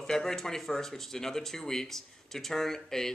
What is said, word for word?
February twenty-first, which is another two weeks, to turn a